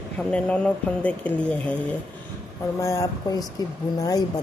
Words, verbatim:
हमने नौ नौ फंदे के लिए हैं ये, और मैं आपको इसकी बुनाई